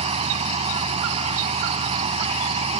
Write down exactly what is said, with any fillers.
(no speech)